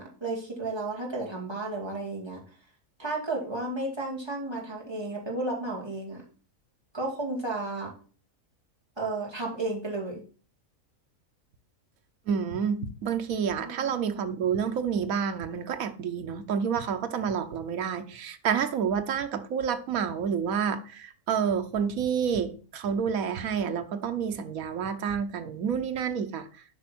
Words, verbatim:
เลยคิดไว้แล้วว่าถ้าเกิดจะทำบ้านหรือว่าอะไรอย่างเงี้ยถ้าเกิดว่าไม่จ้างช่างมาทำเองแล้วเป็นผู้รับเหมาเองอ่ะก็คงจะเอ่อทำเองไปเลยอืมบางทีอะถ้าเรามีความรู้เรื่องพวกนี้บ้างอะมันก็แอบดีเนาะตรงที่ว่าเขาก็จะมาหลอกเราไม่ได้แต่ถ้าสมมติว่าจ้างกับผู้รับเหมาหรือว่าเออคนที่เขาดูแลให้อะเราก็ต้องมีสัญญาว่าจ้างกันนู่นนี่นั่นอีกอะ